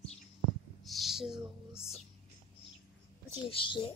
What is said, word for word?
Shizzles. What's your shit?